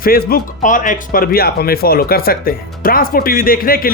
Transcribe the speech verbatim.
Facebook और x पर भी आप हमें फॉलो कर सकते हैं। ट्रांसपो टीवी देखने के लिए